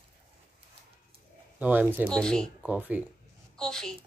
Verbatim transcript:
Now I am sampling coffee. Coffee.